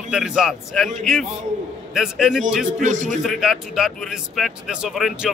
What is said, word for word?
the results. And if there's any dispute with regard to that, we respect the sovereignty of